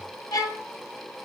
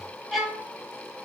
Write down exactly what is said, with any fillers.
(no speech)